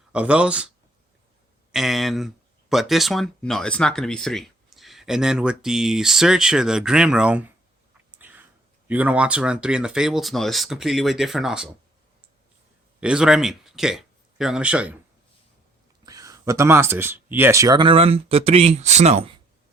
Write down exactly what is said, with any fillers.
of those. And but this one, no, it's not going to be three. And then with the Search or the Grimro, you're going to want to run three in the Fables. No, this is completely way different also. Here's what I mean. Okay, here I'm going to show you. With the monsters, yes, you are going to run the three Snow.